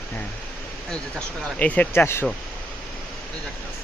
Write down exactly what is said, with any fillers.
হ্যাঁ এই যে চারশো টাকা, এই সেট চারশো।